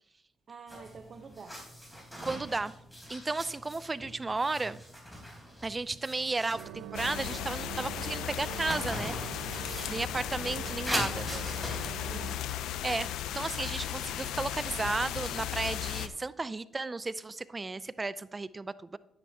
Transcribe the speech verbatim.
Ah, então quando dá. Quando dá. Então, assim, como foi de última hora, a gente também era alta temporada, a gente tava, não tava conseguindo pegar casa, né? Nem apartamento, nem nada. É, então assim, a gente conseguiu ficar localizado na praia de Santa Rita, não sei se você conhece, praia de Santa Rita em Ubatuba.